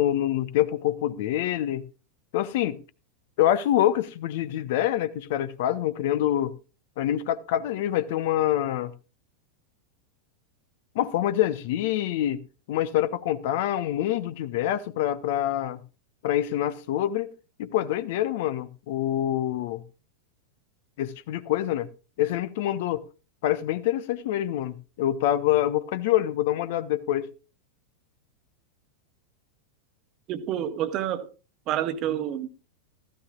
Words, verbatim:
no, no tempo o corpo dele. Então, assim, eu acho louco esse tipo de, de ideia, né, que os caras fazem, vão criando animes, cada, cada anime vai ter uma, uma forma de agir, uma história pra contar, um mundo diverso pra, pra, pra ensinar sobre. E, pô, é doideira, mano, o... esse tipo de coisa, né? Esse anime que tu mandou parece bem interessante mesmo, mano. Eu tava. Eu vou ficar de olho, vou dar uma olhada depois. Tipo, outra parada que eu